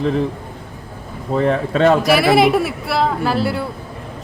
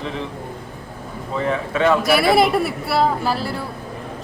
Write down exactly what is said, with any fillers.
ജെനുവിനായിട്ട് നിൽക്കുക, നല്ലൊരു